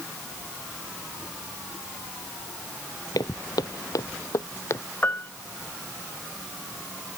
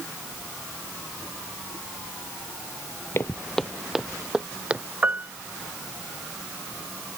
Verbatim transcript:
(no speech)